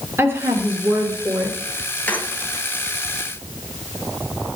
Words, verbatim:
I just have his word for it.